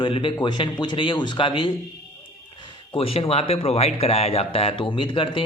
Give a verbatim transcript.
Railway question पूछ रही है उसका भी क्वेश्चन वहाँ पे प्रोवाइड कराया जाता है। तो उम्मीद करते हैं